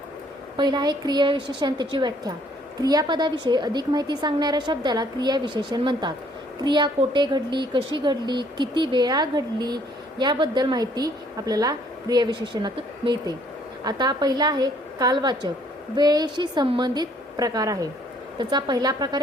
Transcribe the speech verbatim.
पहिला आहे क्रियाविशेषण, त्याची व्याख्या. क्रियापदाविषयी अधिक माहिती सांगणाऱ्या शब्दाला क्रियाविशेषण म्हणतात. क्रिया कोठे घडली, कशी घडली, किती वेळा घडली याबद्दल माहिती आपल्याला क्रियाविशेषणातून मिळते. आता पहिला आहे कालवाचक, वेळेशी संबंधित प्रकार आहे. त्याचा पहिला प्रकार